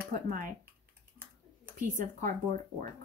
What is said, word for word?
put my piece of cardboard or